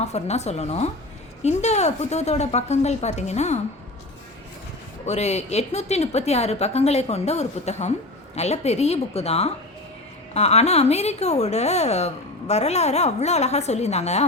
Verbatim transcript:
Offer தான் சொல்லணும். இந்த புத்தகத்தோட பக்கங்கள் பார்த்திங்கன்னா ஒரு எட்நூற்றி முப்பத்தி ஆறு பக்கங்களை கொண்ட ஒரு புத்தகம். நல்ல பெரிய புக்கு தான். ஆனால் அமெரிக்காவோட வரலாறு அவ்வளோ அழகாக சொல்லியிருந்தாங்க.